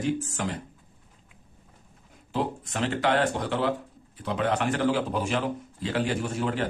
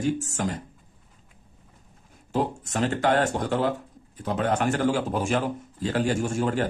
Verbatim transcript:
जी समय। तो समय कितना आया इसको हल करो आप, ये तो आप बड़े आसानी से कर लोगे, आप तो बहुत होशियार हो। ये कर लिया, जीरो से जीरो बढ़ गया,